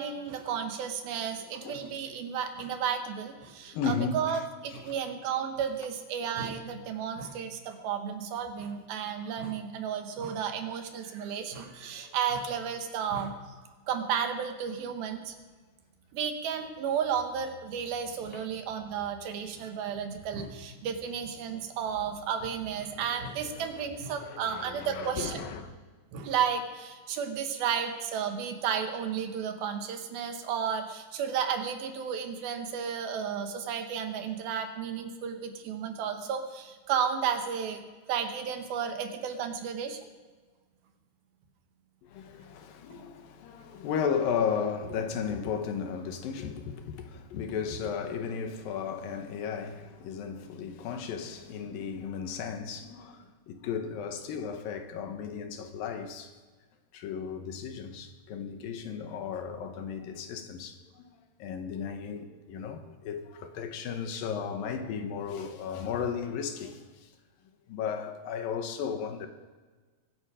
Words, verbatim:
the consciousness, it will be invi- inevitable, uh, Mm-hmm. because if we encounter this A I that demonstrates the problem solving and learning and also the emotional simulation at levels the comparable to humans, we can no longer rely solely on the traditional biological definitions of awareness, and this can bring up uh, another question, like, should these rights uh, be tied only to the consciousness, or should the ability to influence uh, uh, society and the interact meaningful with humans also count as a criterion for ethical consideration? Well, uh, that's an important uh, distinction because uh, even if uh, an A I isn't fully conscious in the human sense, it could uh, still affect uh, millions of lives through decisions, communication, or automated systems. And denying, you know, it protections uh, might be moral, uh, morally risky. But I also wonder